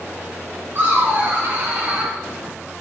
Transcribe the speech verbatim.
(no speech)